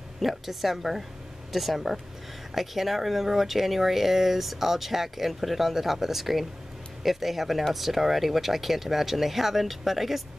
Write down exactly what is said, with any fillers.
no, December, December. I cannot remember what January is. I'll check and put it on the top of the screen if they have announced it already, which I can't imagine they haven't, but I guess